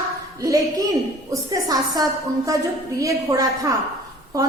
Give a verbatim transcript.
लेकिन उसके साथ साथ उनका जो प्रिय घोड़ा था